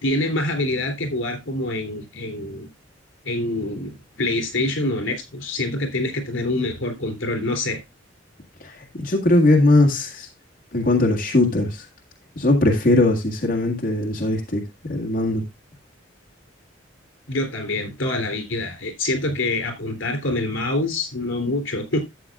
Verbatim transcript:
tiene más habilidad que jugar como en, en, en PlayStation o en Xbox. Siento que tienes que tener un mejor control, no sé. Yo creo que es más en cuanto a los shooters. Yo prefiero sinceramente el joystick, el mando. Yo también, toda la vida. Eh, siento que apuntar con el mouse, no mucho.